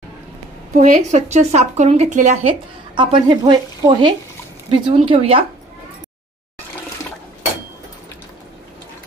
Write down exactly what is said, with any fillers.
पोहे स्वच्छ साफ करून घेतलेले आहेत. आपण हे पोहे भिजवून घेऊया.